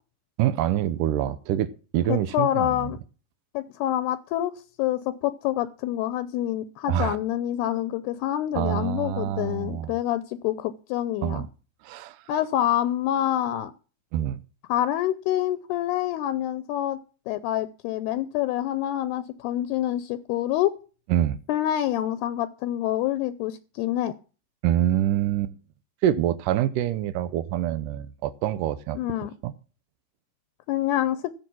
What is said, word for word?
응? 아니, 몰라. 되게 이름이 신기한데. 해처럼, 해처럼 아트록스 서포터 같은 거 하지, 하지 않는 이상은 그렇게 사람들이 안 보거든. 아, 그래가지고 걱정이야. 어, 그래서 아마 음, 다른 게임 플레이하면서 내가 이렇게 멘트를 하나하나씩 던지는 식으로 음, 플레이 영상 같은 거 올리고 싶긴 해. 음. 혹시 뭐 다른 게임이라고 하면은 어떤 거 생각해 응. 뒀어? 그냥 스,